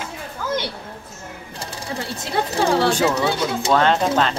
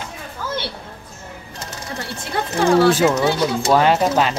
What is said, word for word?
Từ 1 月からは Wow các bạn